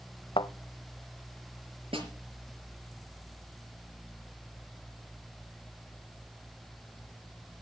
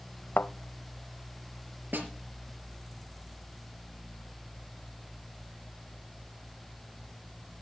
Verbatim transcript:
(no speech)